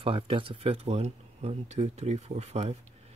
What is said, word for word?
five, that's the fifth one. One, two, three, four, five.